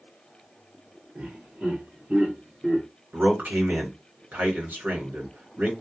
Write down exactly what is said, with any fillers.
Rope came in, tight and stringed, and Rink